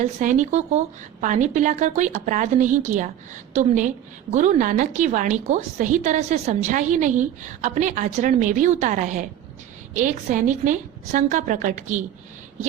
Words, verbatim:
सैनिकों को पानी पिलाकर कोई अपराध नहीं किया। तुमने गुरु नानक की वाणी को सही तरह से समझा ही नहीं, अपने आचरण में भी उतारा है। एक सैनिक ने शंका प्रकट की।